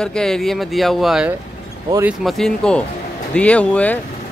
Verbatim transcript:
के एरिया में दिया हुआ है और इस मशीन को दिए हुए